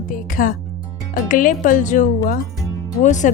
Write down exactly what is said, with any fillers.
देखा, अगले पल जो हुआ वो सब